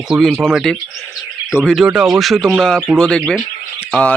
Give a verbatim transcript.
খুবই ইনফরমেটিভ। তো ভিডিওটা অবশ্যই তোমরা পুরো দেখবে। আর